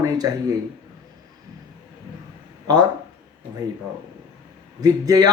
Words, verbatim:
नहीं चाहिए। और वैभव विद्या